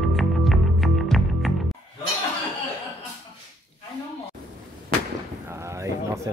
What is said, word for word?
Ai, nossa